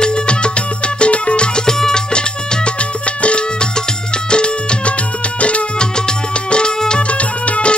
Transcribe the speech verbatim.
(no speech)